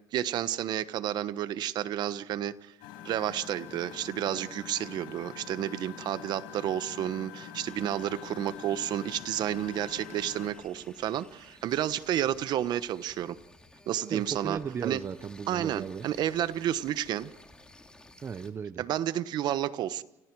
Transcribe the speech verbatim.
geçen seneye kadar hani böyle işler birazcık hani revaçtaydı. İşte birazcık yükseliyordu. İşte ne bileyim tadilatlar olsun, işte binaları kurmak olsun, iç dizaynını gerçekleştirmek olsun falan. Yani birazcık da yaratıcı olmaya çalışıyorum. Nasıl diyeyim sana? Hani aynen. Hani evler biliyorsun üçgen. Aynen öyle. Ya ben dedim ki yuvarlak olsun.